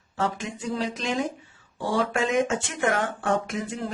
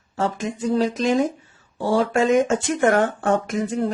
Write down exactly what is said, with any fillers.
आप cleansing milk ले लें और पहले अच्छी तरह आप क्लिनजिंग